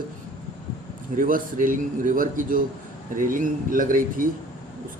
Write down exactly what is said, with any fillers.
reverse railing river की जो railing लग रही थी